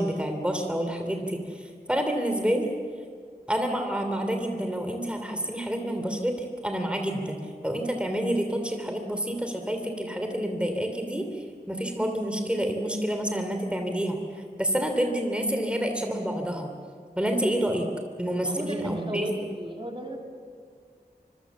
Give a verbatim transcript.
بتاع البشره والحاجات دي. فانا بالنسبه لي انا مع مع ده جدا. لو انت هتحسني حاجات من بشرتك انا معاه جدا. لو انت هتعملي ريتاتش لحاجات بسيطه، شفايفك، الحاجات اللي مضايقاكي دي، مفيش برضه مشكله. ايه المشكله مثلا ما انت تعمليها؟ بس انا ضد الناس اللي هي بقت شبه بعضها. ولا انت ايه رايك؟ هو ده الممثلين اللي او انا الناس. بوصل له، هو ده